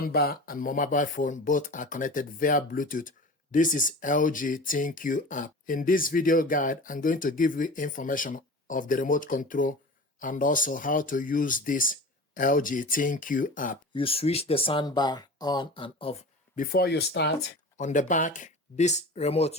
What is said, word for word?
bar and my mobile phone both are connected via Bluetooth. This is L G ThinQ app. In this video guide, I'm going to give you information of the remote control and also how to use this L G ThinQ app. You switch the soundbar on and off. Before you start, on the back, this remote